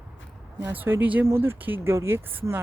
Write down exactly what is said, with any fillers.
Yani söyleyeceğim odur ki gölge kısımlar